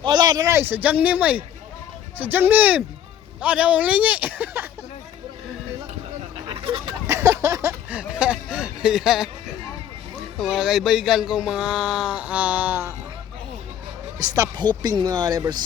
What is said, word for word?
Wala na rin, sadyang nim ay. Sadyang nim. Ada ang lingi. Ayan. Mga kaibigan kong mga uh, stop hopping mga levers.